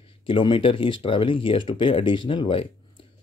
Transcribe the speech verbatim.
kilometer he is traveling, he has to pay additional Y.